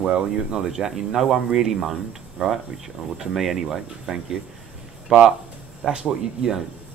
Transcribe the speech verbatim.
Well, you acknowledge that. You, no one really moaned, right? Which, or to me anyway. Thank you. But that's what you, you know.